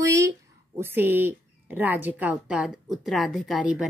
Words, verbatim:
हुई, उसे राज्य का उत्तराधिकारी बना